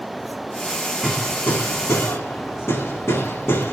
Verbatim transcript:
(no speech)